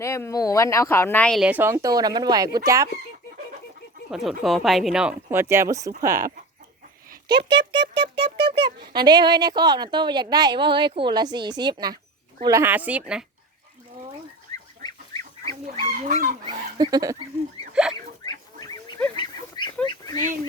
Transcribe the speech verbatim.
เด้หมูมันเอาข่าวในเลยสองตัวนะมันไหวกูจับขอโทษขออภัยพี่น้องหัวใจบุสุภาพเก็บเก็บเก็บเก็บเก็บเก็บเก็บอันนี้เฮ้ยในคอกนะตัวอยากได้ว่าเฮ้ยคู่ละสี่สิบนะคู่ละห้าสิบนะนี่